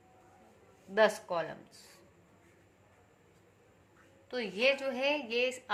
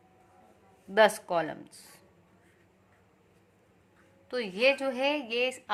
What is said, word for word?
दस कॉलम्स। तो ये जो है ये